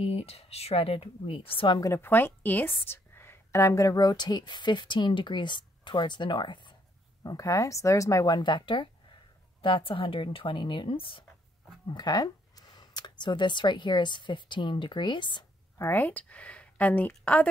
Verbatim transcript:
Eat shredded wheat. So I'm going to point east and I'm going to rotate fifteen degrees towards the north. Okay, so there's my one vector. That's one hundred twenty newtons. Okay, so this right here is fifteen degrees. All right, and the other